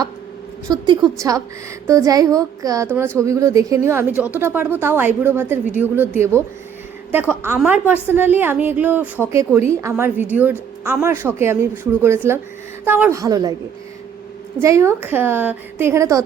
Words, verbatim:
সত্যি খুব ছাপ। তো যাই হোক, তোমরা ছবিগুলো দেখে নিও। আমি যতটা পারবো তাও আইবুড়ো ভাতের ভিডিওগুলো দেবো। দেখো, আমার পার্সোনালি আমি এগুলো শখে করি, আমার ভিডিওর আমার শখে আমি শুরু করেছিলাম, তো আমার ভালো লাগে। যাই হোক, তো এখানে